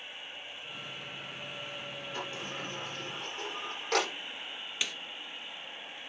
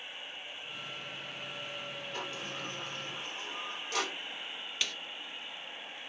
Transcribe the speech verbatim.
(no speech)